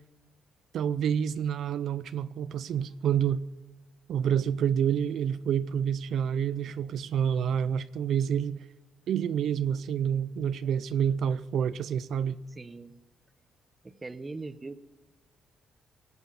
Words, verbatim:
talvez na, na última Copa, assim, que quando o Brasil perdeu, ele, ele foi pro vestiário e deixou o pessoal lá. Eu acho que talvez ele, ele mesmo, assim, não, não tivesse um mental forte, assim, sabe? Sim. É que ali ele viu